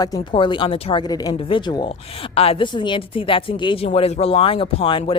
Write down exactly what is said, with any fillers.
reflecting poorly on the targeted individual. Uh, this is the entity that's engaging what is relying upon what